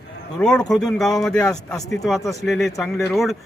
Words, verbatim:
road खोदून गावामध्ये अस्तित्वात असलेले चांगले रोड